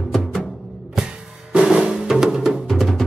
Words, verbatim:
(no speech)